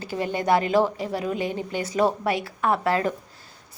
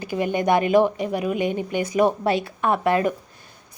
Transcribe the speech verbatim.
ఇంటికి వెళ్లే దారిలో ఎవరూ లేని ప్లేస్లో బైక్ ఆపాడు.